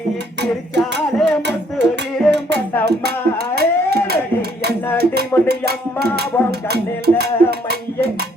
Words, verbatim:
திருச்சாலே முத்து நீரும் பொன்னம்மா என்னடி முன்னியம்மா உன் கண்ணில் மையை